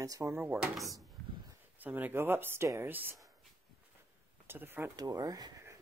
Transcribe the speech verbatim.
transformer works. So I'm going to go upstairs to the front door.